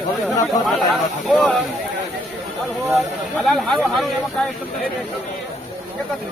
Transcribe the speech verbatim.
હારું હારું એમાં કાંઈ